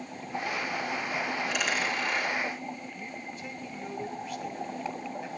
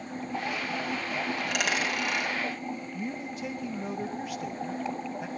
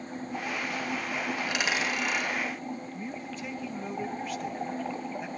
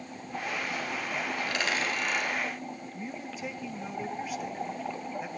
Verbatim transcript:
You taking note of your stand?